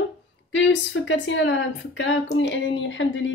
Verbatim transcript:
كل يوم تفكرتينا انا غنفكركم لانني الحمد لله